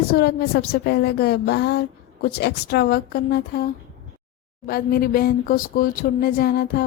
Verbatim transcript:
सूरत में सबसे पहले गए बाहर, कुछ एक्स्ट्रा वर्क करना था। बाद मेरी बहन को स्कूल छोड़ने जाना था।